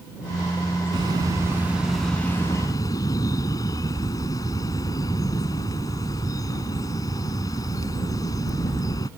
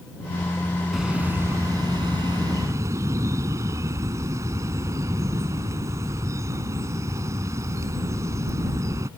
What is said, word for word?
(no speech)